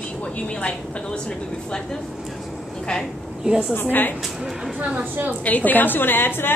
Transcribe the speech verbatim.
What you mean, like for the listener to be reflective? Yes. Okay. You guys listening? Okay. I'm telling my show. Anything okay. else you want to add to that?